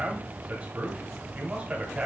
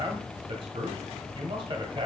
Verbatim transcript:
That's true. You must have a cat.